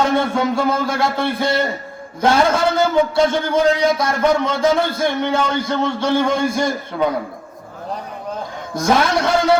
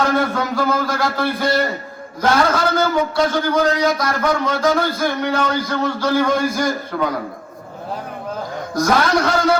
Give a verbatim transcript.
জমজম জায়গাত হইছে, যার কারণে মক্কা শরীফের এরিয়া তারপর ময়দান হইছে, মিনা হইছে, মুজদলিফা হইছে, সুবহানাল্লাহ। যার কারণে